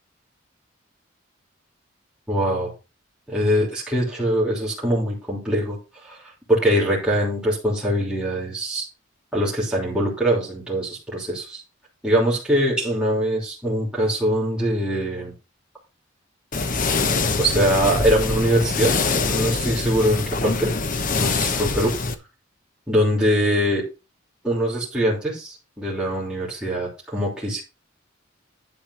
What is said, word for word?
Wow. Eh, es que de hecho eso es como muy complejo, porque ahí recaen responsabilidades a los que están involucrados en todos esos procesos. Digamos que una vez hubo un caso donde, o sea, era una universidad, no estoy seguro en qué parte, no sé si fue en Perú, donde unos estudiantes de la universidad como que